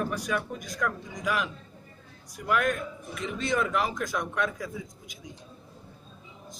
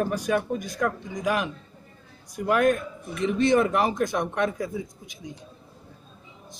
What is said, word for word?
समस्या को जिसका निदान सिवाय गिरवी और गांव के साहूकार के अतिरिक्त कुछ नहीं है।